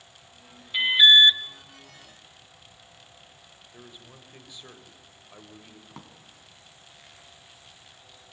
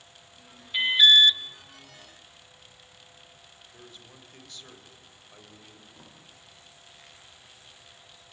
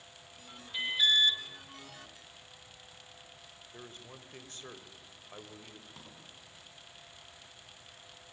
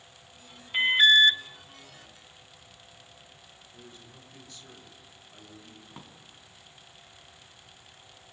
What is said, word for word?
There is one thing certain, I will eat.